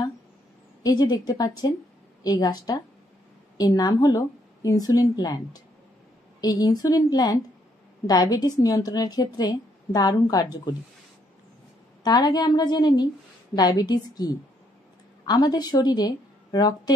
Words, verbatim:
এই যে দেখতে পাচ্ছেন এই গাছটা, এর নাম হলো ইনসুলিন প্ল্যান্ট। এই ইনসুলিন প্ল্যান্ট ডায়াবেটিস নিয়ন্ত্রণের ক্ষেত্রে দারুণ কার্যকরী। তার আগে আমরা জেনে নিই ডায়াবেটিস কি। আমাদের শরীরে রক্তে